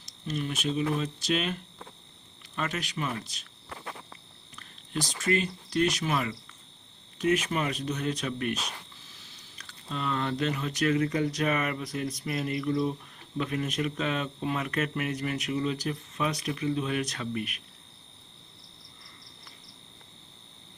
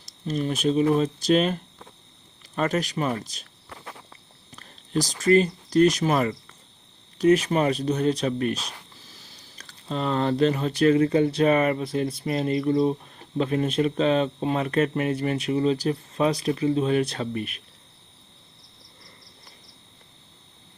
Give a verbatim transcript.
সেগুলো হচ্ছে আঠাশ মার্চ, হিস্ট্রি তিরিশ মার্ক তিরিশ মার্চ দু হাজার ছাব্বিশ। দেন হচ্ছে এগ্রিকালচার বা সেলসম্যান এইগুলো বা ফিনান্সিয়াল মার্কেট ম্যানেজমেন্ট সেগুলো হচ্ছে ফার্স্ট এপ্রিল দু হাজার ছাব্বিশ।